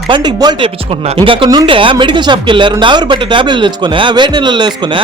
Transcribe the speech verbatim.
బండికి బోల్ట్ వేయించుకుంటున్నా. ఇంకా అక్కడ నుండి మెడికల్ షాప్ కి వెళ్ళా, రెండు ఆవిరి పట్టే టాబ్లెట్లు తెచ్చుకున్నా, వేడి నీళ్ళు వేసుకున్నా.